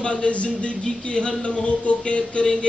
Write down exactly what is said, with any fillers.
वाले जिंदगी के हर लम्हों को कैद करेंगे।